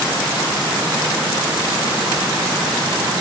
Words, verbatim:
(no speech)